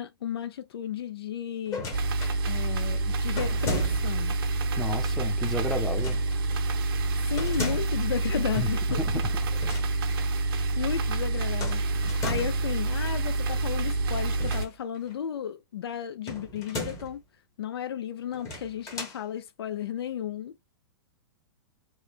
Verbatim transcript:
uma atitude de, é, de repressão. Nossa, que desagradável. Sim, muito desagradável. Muito desagradável. Aí assim, ah, você tá falando spoiler, que eu tava falando do, da, de Bridgerton, não era o livro, não, porque a gente não fala spoiler nenhum.